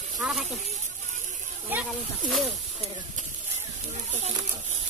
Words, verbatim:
Ahora aquí. Mira, listo.